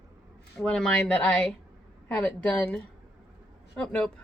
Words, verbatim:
one of mine that I haven't done. Oh, nope.